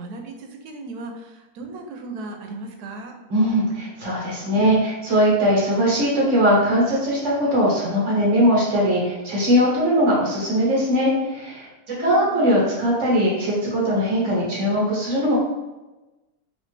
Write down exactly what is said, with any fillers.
学び続けるにはどんな工夫がありますか？うん、そうですね。そういった忙しい時は観察したことをその場でメモしたり、写真を撮るのがおすすめですね。図鑑アプリを使ったり、季節ごとの変化に注目するのも